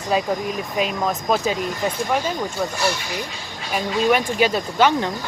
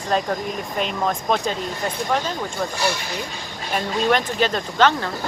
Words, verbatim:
like a really famous pottery festival then, which was all free. And we went together to Gangneung.